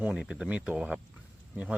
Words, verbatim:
หูนี่เป็นตะมีโตครับมีห้อย